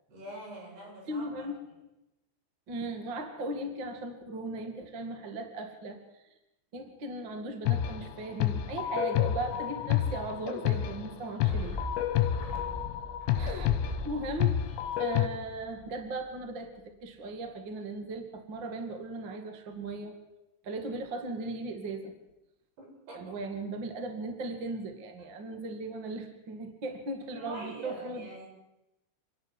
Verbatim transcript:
ياه! لأ ده صعب المهم أوي. إمم، وقعدت أقول يمكن عشان كورونا، يمكن عشان المحلات قافلة، يمكن ما عندوش بنات فمش فاهم، أي حاجة وقعدت أجيب نفسي أعذار زي الجاموسة ما أعرفش ليه. المهم آآ جات بقى كورونا بدأت تفِك شوية فجينا ننزل، ففي مرة باين باقول له: "أنا عايزة أشرب مَيّة." فلقيته بيقول لي: "خلاص انزلي جيبي إزازة." طب هو يعني من باب الأدب إن أنت اللي تنزل، يعني أنا أنزل ليه وأنا اللي أنت اللي موجود معايا المفروض. يعني